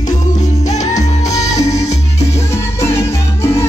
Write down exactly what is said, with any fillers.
(no speech)